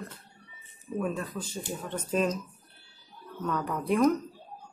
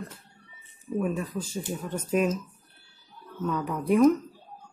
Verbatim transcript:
وندخل في خرزتين مع بعضهم.